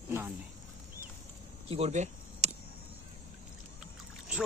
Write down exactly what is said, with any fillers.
না কি করবে?